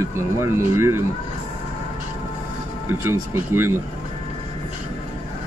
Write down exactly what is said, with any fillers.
Нормально, уверенно, причем спокойно.